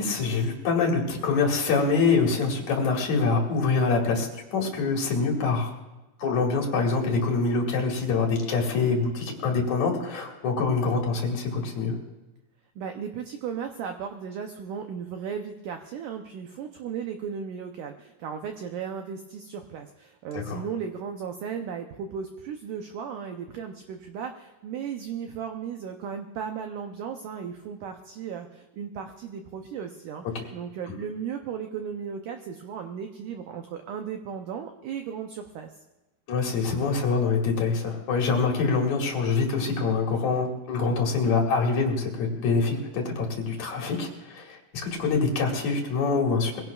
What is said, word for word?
S J'ai vu pas mal de petits commerces fermés et aussi un supermarché va ouvrir à la place. Tu penses que c'est mieux par pour l'ambiance par exemple et l'économie locale aussi d'avoir des cafés et boutiques indépendantes ou encore une grande enseigne, c'est quoi que c'est mieux? Bah, les petits commerces, ça apporte déjà souvent une vraie vie de quartier, hein, puis ils font tourner l'économie locale, car en fait, ils réinvestissent sur place. Euh, D'accord. sinon, les grandes enseignes, bah, ils proposent plus de choix hein, et des prix un petit peu plus bas, mais ils uniformisent quand même pas mal l'ambiance hein, et ils font partie, euh, une partie des profits aussi. hein. OK. Donc, euh, le mieux pour l'économie locale, c'est souvent un équilibre entre indépendants et grandes surfaces. Ouais, c'est c'est bon à savoir dans les détails ça. Ouais, j'ai remarqué que l'ambiance change vite aussi quand un grand une grande enseigne va arriver, donc ça peut être bénéfique peut-être à partir du trafic. Est-ce que tu connais des quartiers justement où un super